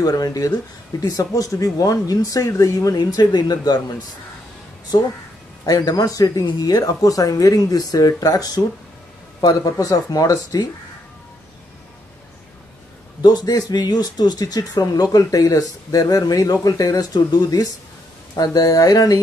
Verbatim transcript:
வர வேண்டியது it is supposed to be worn inside the even inside the inner garments. So I am demonstrating here. Of course I am wearing this uh, track suit for the purpose of modesty. Those days we used to stitch it from local tailors. There were many local tailors to do this, and the irony